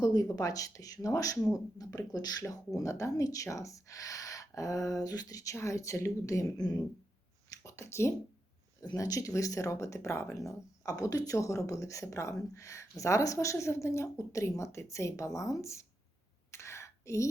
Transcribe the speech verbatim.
Коли ви бачите, що на вашому, наприклад, шляху на даний час е, зустрічаються люди м, отакі, значить ви все робите правильно. Або до цього робили все правильно. Зараз ваше завдання – утримати цей баланс і